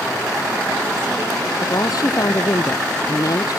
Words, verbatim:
The while she found a window and managed